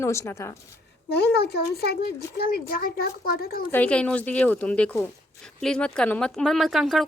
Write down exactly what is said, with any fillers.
नोचना था। नहीं नोचा, उस साइड में जितना भी जगह कहीं कहीं नोच दिए हो तुम। देखो प्लीज मत करना, मत मत, मत कंकड़